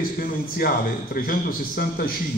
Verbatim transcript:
Esponenziale trecentosessantacinque